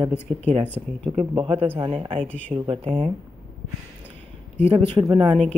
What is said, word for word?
Biscuit की recipe जो कि बहुत आसान है। आइए जी शुरू करते हैं। ज़ीरा बिस्किट बनाने के